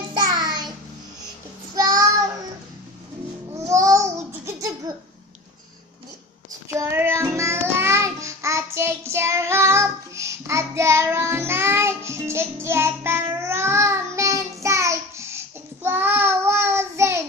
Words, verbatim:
Sign. It's from whoa, you're on my line. I take your home. I dare all night to get my romance. It's flowers in